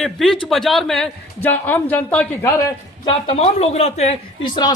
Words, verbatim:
बीच बाजार में जहाँ आम जनता के घर है, जहाँ तमाम लोग रहते हैं, इस रास्ते